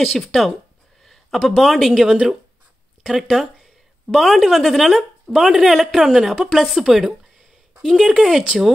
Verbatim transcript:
Shift ஆகும். அப்போ bond இங்கே வந்துடும். கரெக்டாக பாண்டு வந்ததுனால பாண்டுனா எலக்ட்ரான் தானே, அப்போ ப்ளஸ் போயிடும். இங்கே இருக்க ஹெச்சும்